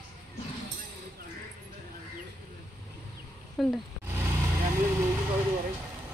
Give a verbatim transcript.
ഉണ്ട്.